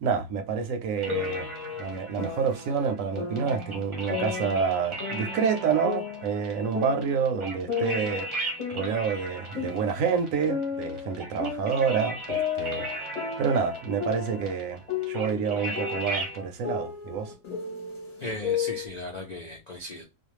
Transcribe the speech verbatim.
No, me parece que la, me- la mejor opción, para mi opinión, es tener una casa discreta, ¿no? Eh, en un barrio donde esté rodeado de, de buena gente, de gente trabajadora. Este, pero nada, me parece que yo iría un poco más por ese lado. ¿Y vos? Eh, sí, sí, la verdad que coincido.